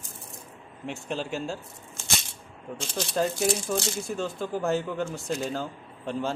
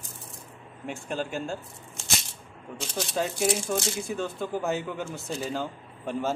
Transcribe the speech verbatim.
Mix colour के अंदर। तो दोस्तों इस टाइप के रिंग्स और भी किसी दोस्तों को, भाई को अगर मुझसे लेना हो, बनवाना